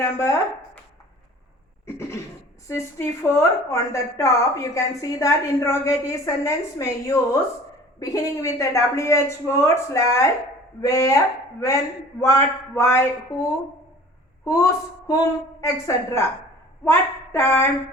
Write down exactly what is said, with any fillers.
number sixty-four on the top, you can see that interrogative sentence may use beginning with the W H words like where, when, what, why, who, whose, whom, et cetera. What time